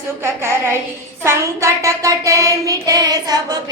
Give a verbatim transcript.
सुख करई, संकट कटे मिटे सब